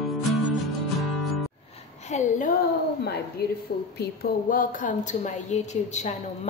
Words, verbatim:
Hello my beautiful people, welcome to my YouTube channel.